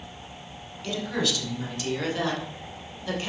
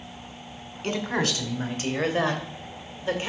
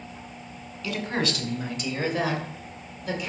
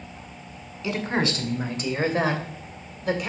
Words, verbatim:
It occurs to me, my dear, that the